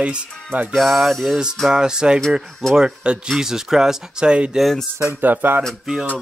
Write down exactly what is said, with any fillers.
My God is my Savior, Lord of Jesus Christ, saved and sanctified and filled